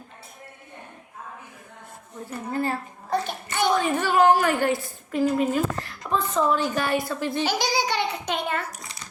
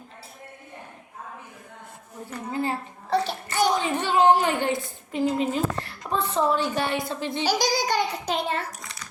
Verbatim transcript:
എങ്ങനെയാ സോറി ഇത് റോങ് ആയി ഗൈസ് പിന്നെയും പിന്നെയും അപ്പോൾ സോറി ഗൈസ്. അപ്പോൾ ഇത്